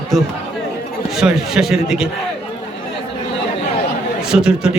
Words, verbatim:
তো শেষের দিকে চতুর্থ